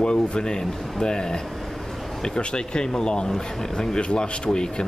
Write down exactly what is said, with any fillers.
woven in there, because they came along, I think it was last week, and